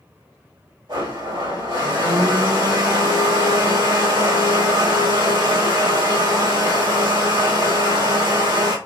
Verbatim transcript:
(no speech)